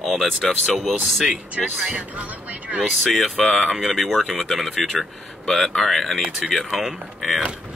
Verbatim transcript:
all that stuff. So we'll see. We'll, we'll see if uh, I'm going to be working with them in the future. But all right, I need to get home and